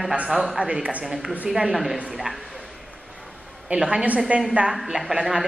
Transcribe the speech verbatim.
han pasado a dedicación exclusiva en la universidad. En los años setenta, la Escuela de Matemáticas